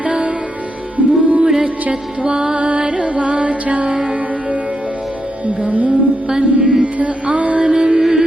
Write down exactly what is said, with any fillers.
मूढचत्वार वाचा गमु पंथ आनंद।